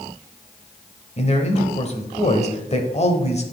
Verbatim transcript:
In their intercourse with boys, they always